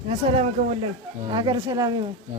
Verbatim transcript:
ሰላም ከወለን ሀገር ሰላም ይሁን።